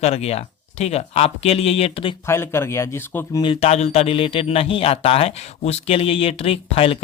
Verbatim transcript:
कर गया, ठीक है, आपके लिए ये ट्रिक फेल कर गया। जिसको मिलता जुलता रिलेटेड नहीं आता है उसके लिए ये ट्रिक फेल